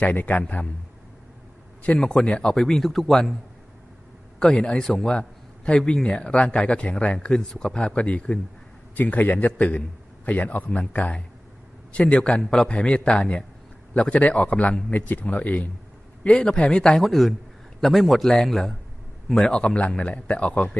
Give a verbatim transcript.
ใจในการทำเช่นบางคนเนี่ยออกไปวิ่งทุกๆวันก็เห็นอานิสงส์ว่าถ้าวิ่งเนี่ยร่างกายก็แข็งแรงขึ้นสุขภาพก็ดีขึ้นจึงขยันจะตื่นขยันออกกำลังกายเช่นเดียวกันพอเราแผ่เมตตาเนี่ยเราก็จะได้ออกกำลังในจิตของเราเองเอ๊ะเราแผ่เมตตาให้คนอื่นเราไม่หมดแรงเหรอเหมือนออกกำลังนั่นแหละแต่ออก